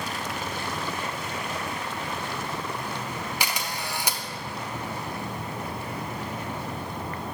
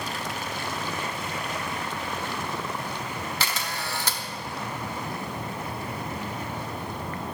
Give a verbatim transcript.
(no speech)